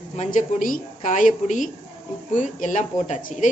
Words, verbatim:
மஞ்சள் பொடி, காயப்பொடி, உப்பு எல்லாம் போட்டாச்சு. இதை